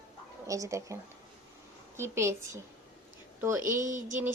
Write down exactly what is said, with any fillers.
এই যে দেখেন কি পেয়েছি। তো এই জিনিস